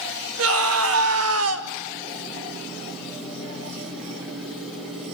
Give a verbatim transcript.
(no speech)